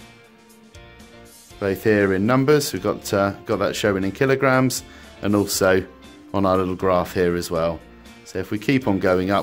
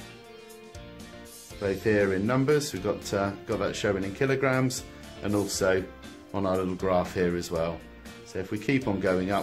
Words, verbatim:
both here in numbers. We've got, uh, got that showing in kilograms, and also on our little graph here as well. So if we keep on going up,